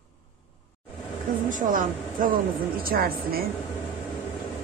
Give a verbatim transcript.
Kızmış olan tavamızın içerisine